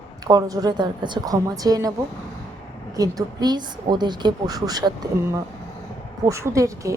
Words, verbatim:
করজোড়ে তার কাছে ক্ষমা চেয়ে নেব। কিন্তু প্লিজ ওদেরকে পশুর সাথে পশুদেরকে